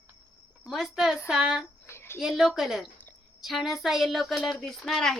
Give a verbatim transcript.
मस्त असा yellow colour, छान असा येलो कलर दिसणार आहे.